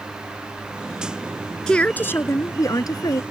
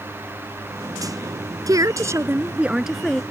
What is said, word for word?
Here to show them the Anka faith.